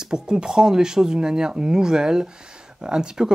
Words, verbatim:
pour comprendre les choses d'une manière nouvelle, un petit peu comme